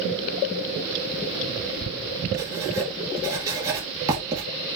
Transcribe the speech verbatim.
(no speech)